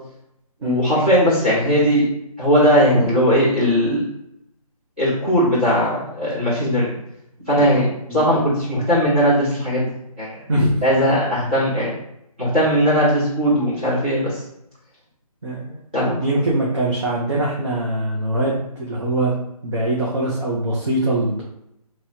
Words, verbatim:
وحرفيًا بس يعني هي دي هو ده يعني اللي هو إيه ال الcore بتاع الmachine learning. فأنا يعني بصراحة ما كنتش مهتم إن أنا أدرس الحاجات دي، يعني كنت عايز أهتم يعني مهتم إن أنا أدرس كود ومش عارف إيه بس يالّا. يمكن ما كانش عندنا احنا مواد اللي هو بعيدة خالص او بسيطة